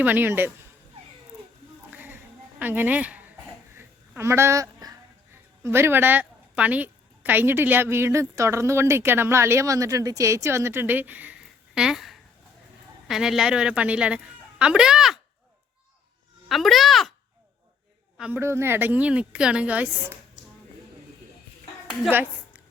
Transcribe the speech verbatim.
പണിയുണ്ട്. അങ്ങനെ നമ്മുടെ ഇവരിവിടെ പണി കഴിഞ്ഞിട്ടില്ല, വീണ്ടും തുടർന്നു കൊണ്ടിരിക്കുകയാണ്. നമ്മൾ അളിയൻ വന്നിട്ടുണ്ട്, ചേച്ചി വന്നിട്ടുണ്ട്. ഏഹ് അങ്ങനെ എല്ലാവരും ഓരോ പണിയിലാണ്. അമ്പുടോ അമ്പുടോ അമ്പുടോ ഒന്ന് ഇടങ്ങി നിൽക്കുകയാണ് ഗായ്സ്. ഗായ്സ്